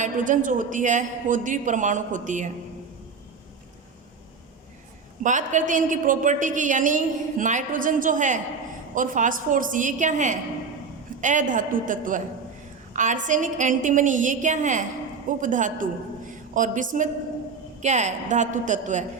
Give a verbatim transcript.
Nitrogen जो होती है वो द्विपरमाणुक होती है। बात करते हैं इनकी प्रॉपर्टी की, यानी नाइट्रोजन जो है और फास्फोरस ये क्या हैं, अधातु तत्व है। आर्सेनिक एंटीमनी ये क्या हैं, उपधातु, और बिस्मुथ क्या है, धातु तत्व है।